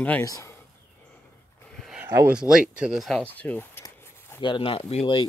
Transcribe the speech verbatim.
Nice. I was late to this house too. I gotta not be late.